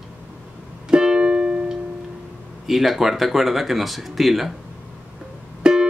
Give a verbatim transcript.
Y la cuarta cuerda que no se estila